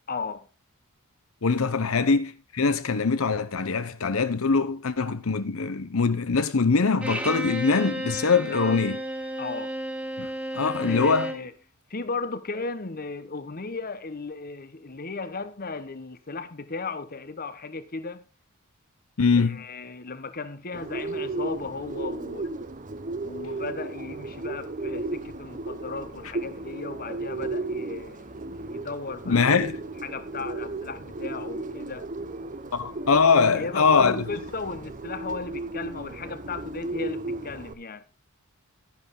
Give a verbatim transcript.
اه. وليد أطر الحيادي في ناس كلمته على التعليقات، في التعليقات بتقول له انا كنت مد... مد... ناس مدمنه وبطلت ادمان بسبب الاغنيه. اه. اه اللي هو وفي برضو كان الأغنية اللي اللي هي غنى للسلاح بتاعه تقريبا أو حاجة كده. امم آه، لما كان فيها زعيم عصابة هو و- وبدأ يمشي بقى في سكة المخدرات والحاجات دي، وبعديها بدأ ي- يدور بقى ما هي على الحاجة بتاع على السلاح بتاعه وكده. اه جايبها اه برضو قصة، وإن السلاح هو اللي بيتكلم أو الحاجة بتاعته ديت هي اللي بتتكلم يعني.